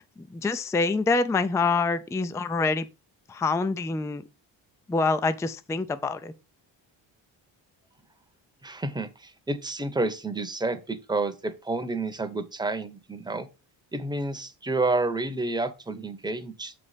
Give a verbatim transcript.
Just saying that, my heart is already pounding while I just think about it. It's interesting you said because the pounding is a good sign, you know. It means you are really actually engaged.